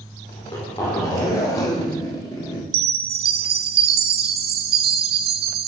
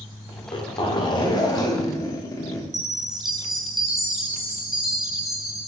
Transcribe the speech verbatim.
(no speech)